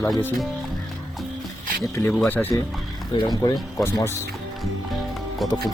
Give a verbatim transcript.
লাগিয়েছি, একটু লেবু গাছ আছে, তো এরকম করে কসমস কত ফুল